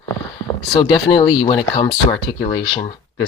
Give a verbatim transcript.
So definitely when it comes to articulation, this